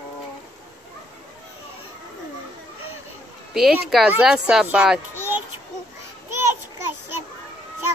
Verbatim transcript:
Петька за собак.